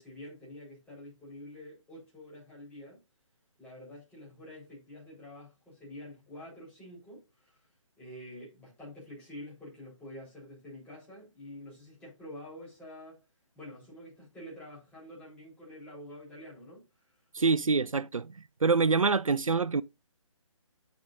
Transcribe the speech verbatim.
si bien tenía que estar disponible ocho horas al día, la verdad es que las horas efectivas de trabajo serían cuatro o cinco, eh, bastante flexibles porque los podía hacer desde mi casa. Y no sé si es que has probado esa... Bueno, asumo que estás teletrabajando también con el abogado italiano, ¿no? Sí, sí, exacto. Pero me llama la atención lo que